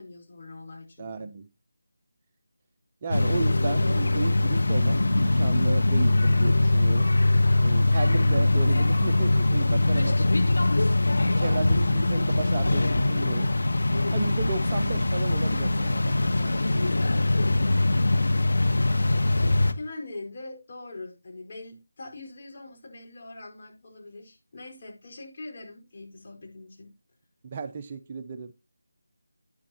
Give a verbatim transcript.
Yani, yani o yüzden yüzde yüz dürüst olmak imkanlı değildir diye düşünüyorum. Ee, kendim de böyle bir şeyi başaramadım. Çevrendeki kimsenin de başardığını düşünmüyorum. Ha, yüzde doksan beş falan olabilirsin orada. Yani de doğru. Hani belli, yüzde yüz olmasa belli oranlar olabilir. Neyse, teşekkür ederim keyifli sohbetin için. Ben teşekkür ederim.